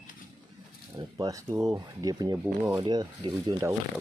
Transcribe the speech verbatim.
Lepas tu dia punya bunga dia di hujung daun.